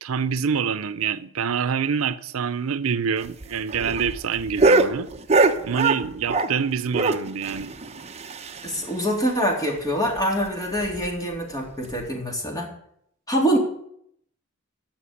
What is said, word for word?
Tam bizim oranın yani ben Arhavi'nin aksanını bilmiyorum. Yani genelde hepsi aynı geliyor bana. Ama hani yaptığın bizim oranında yani. Uzatarak yapıyorlar. Arhavi'de de yengemi taklit edeyim mesela. Havun.